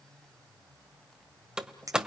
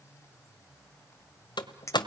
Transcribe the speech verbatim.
(no speech)